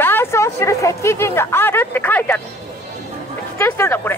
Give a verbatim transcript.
賠償する責任があるって書いてある。規定してるんだこれ。